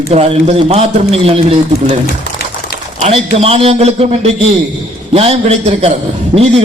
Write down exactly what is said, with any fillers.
இருக்கிறார் என்பதை மாத்திரம் நீங்கள் நினைவில் வைத்துக் கொள்ள வேண்டும். அனைத்து மாநிலங்களுக்கும் இன்றைக்கு நியாயம் கிடைத்திருக்கிறது, நீதி